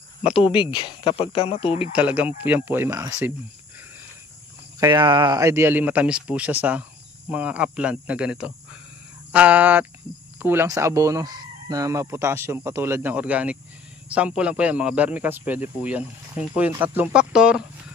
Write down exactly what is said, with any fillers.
matubig. Kapag ka matubig talagang yan po ay maasim. Kaya ideally matamis po siya sa mga upland na ganito. At kulang sa abono na ma-potassium katulad ng organic. Sample lang po yan, mga vermicast, pwede po yan. Yun po yung tatlong factor